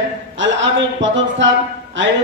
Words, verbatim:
আল আমিন প্রথম স্থান,